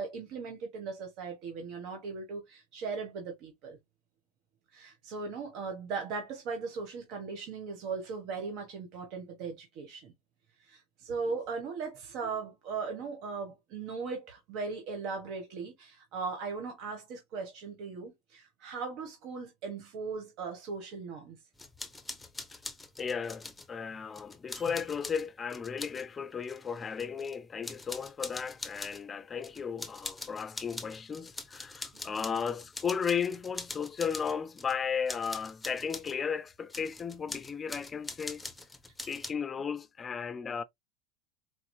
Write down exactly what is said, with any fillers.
uh, implement it in the society, when you're not able to share it with the people. So you know uh, that that is why the social conditioning is also very much important with the education. So uh, no let's uh, uh, you know uh, know it very elaborately. uh, I want to ask this question to you: how do schools enforce uh, social norms? Yeah, um, before I proceed, I'm really grateful to you for having me. Thank you so much for that, and uh, thank you uh, for asking questions. Uh, school reinforce social norms by uh, setting clear expectations for behavior, I can say, teaching rules and uh,